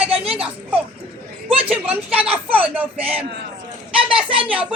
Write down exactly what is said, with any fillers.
four, which is from November.